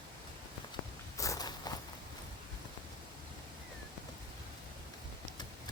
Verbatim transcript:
(no speech)